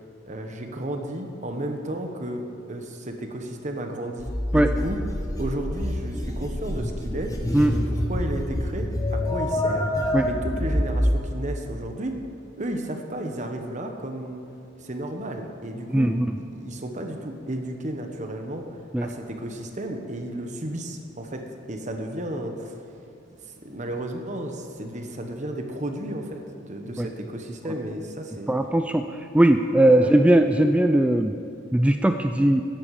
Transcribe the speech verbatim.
euh, j'ai grandi en même temps que euh, cet écosystème a grandi. Ouais. Du coup, aujourd'hui, je suis conscient de ce qu'il est, de mmh. pourquoi il a été créé, à quoi il sert. Ouais. Mais toutes les générations qui naissent aujourd'hui, eux, ils ne savent pas, ils arrivent là comme c'est normal. Et du coup, mmh. ils ne sont pas du tout éduqués naturellement ouais. à cet écosystème et ils le subissent, en fait. Et ça devient... Malheureusement, des, ça devient des produits en fait de, de ouais. cet écosystème et ça c'est... Attention, oui, euh, j'aime bien, j'aime bien le, le dicton qui dit